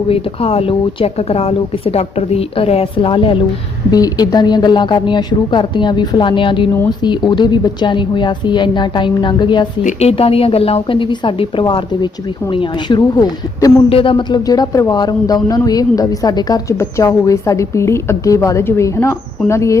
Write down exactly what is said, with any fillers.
ਵੇ ਦਿਖਾ ਲਓ, ਚੈੱਕ ਕਰਾ ਲਓ, ਕਿਸੇ ਡਾਕਟਰ ਦੀ ਰਾਏ ਸਲਾਹ ਲੈ ਲਓ। ਵੀ ਇਦਾਂ ਦੀਆਂ ਗੱਲਾਂ ਕਰਨੀਆਂ ਸ਼ੁਰੂ ਕਰਤੀਆਂ ਵੀ ਫਲਾਨਿਆਂ ਦੀ ਨੂੰਹ ਸੀ, ਉਹਦੇ ਵੀ ਬੱਚਾ ਨਹੀਂ ਹੋਇਆ ਸੀ, ਇੰਨਾ ਟਾਈਮ ਲੰਘ ਗਿਆ ਸੀ, ਤੇ ਇਦਾਂ ਦੀਆਂ ਗੱਲਾਂ ਉਹ ਕਹਿੰਦੀ ਵੀ ਸਾਡੇ ਪਰਿਵਾਰ ਦੇ ਵਿੱਚ ਵੀ ਹੋਣੀਆਂ ਸ਼ੁਰੂ ਹੋ ਗਈ। ਤੇ ਮੁੰਡੇ ਦਾ ਮਤਲਬ ਜਿਹੜਾ ਪਰਿਵਾਰ ਹੁੰਦਾ ਉਹਨਾਂ ਨੂੰ ਇਹ ਹੁੰਦਾ ਵੀ ਸਾਡੇ ਘਰ 'ਚ ਬੱਚਾ ਹੋਵੇ, ਸਾਡੀ ਪੀੜ੍ਹੀ ਅੱਗੇ ਵੱਧ ਜਾਵੇ, ਹਨਾ। ਉਹਨਾਂ ਦੀ ਇਹ